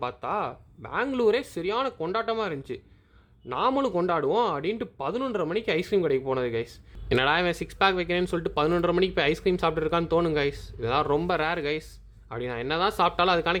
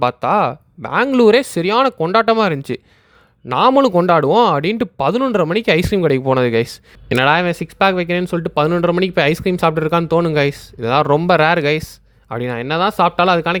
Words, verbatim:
பார்த்தா பெங்களூரே சரியான கொண்டாட்டமாக இருந்துச்சு. நாமளும் கொண்டாடுவோம் அப்படின்ட்டு பதினொன்றரை மணிக்கு ஐஸ்கிரீம் கடைக்கு போனது கைஸ். என்னடா இவன் சிக்ஸ் பேக் வைக்கிறேன்னு சொல்லிட்டு பதினொன்றரை மணிக்கு போய் ஐஸ்கிரீம் சாப்பிட்ருக்கான்னு தோணும் கைஸ். இதெல்லாம் ரொம்ப ரேர் கைஸ். அப்படி நான் என்ன தான் சாப்பிட்டாலும் அதுக்கான